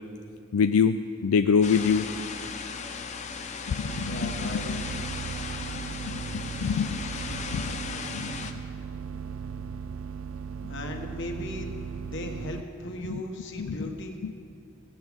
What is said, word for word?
with you, they grow with you. And maybe they help you see beauty